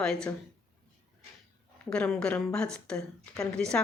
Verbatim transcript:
ठेवायचं गरम गरम भाजतं, कारण की ती साखर